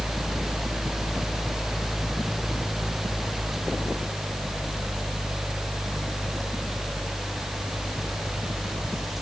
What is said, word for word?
(no speech)